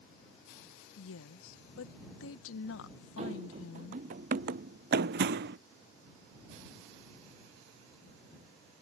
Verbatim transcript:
Yes, but they did not find him.